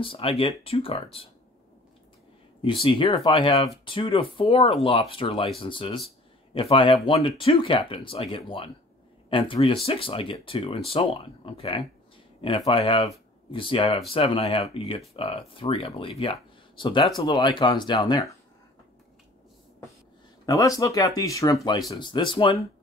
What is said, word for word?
I get two cards. You see here, if I have two to four lobster licenses, if I have one to two captains, I get one. And three to six, I get two, and so on, okay? And if I have, you see I have seven, I have, you get uh, three, I believe, yeah. So that's the little icons down there. Now let's look at the shrimp license. This one